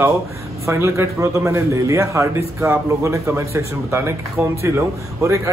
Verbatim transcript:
आओ final cut pro तो मैंने ले लिया। हार्ड डिस्क का आप लोगों ने कमेंट सेक्शन बताना कि कौन सी लूं और एक